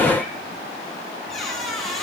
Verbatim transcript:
(no speech)